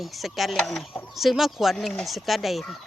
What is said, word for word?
สกัดแล้วนี่ซื้อมาขวดหนึ่งสกัดได้